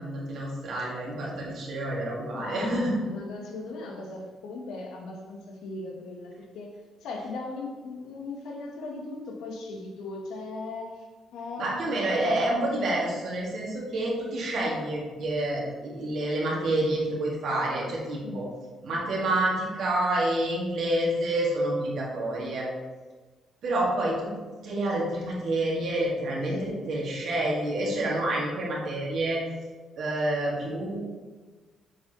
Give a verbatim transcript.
Andati in Australia, in quarta liceo ed era uguale. Raga, secondo me è una cosa comunque abbastanza figa quella, perché sai, ti dà un'in- un'infarinatura di tutto, poi scegli tu, cioè è Ma più o meno è, è un po' diverso, nel senso che tu ti scegli eh, le, le materie che vuoi fare, cioè tipo Mhm. matematica e inglese sono obbligatorie, però poi tutte le altre materie letteralmente te le scegli e c'erano anche materie eh, più